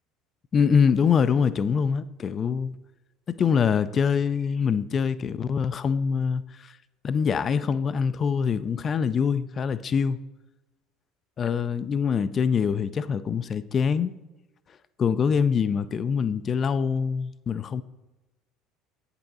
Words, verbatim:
Ừm, ừm, đúng rồi, đúng rồi, chuẩn luôn á. Kiểu, nói chung là chơi mình chơi, kiểu, ơ, không, ơ, đánh giải, không có ăn thua thì cũng khá là vui, khá là chill. Ờ, nhưng mà chơi nhiều thì chắc là cũng sẽ chán. Cường có game gì mà, kiểu, mình chơi lâu mình không